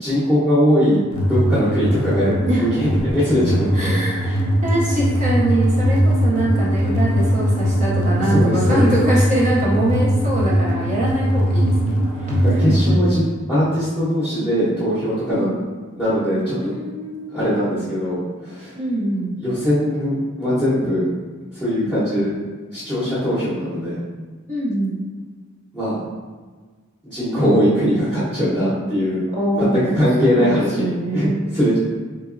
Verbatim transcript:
人口が多いどっかの国とかで人間ってねすれちゃうんで確かにそれこそなんかね裏で操作したとかなんとかなんとかしてなんか揉めそうだからやらない方がいいですね。決勝はアーティスト同士で投票とかなのでちょっとあれなんですけど、うん、予選は全部そういう感じで視聴者投票なので、うん、まあ人口多い国が勝っちゃうなっていう全く関係ない話にすれ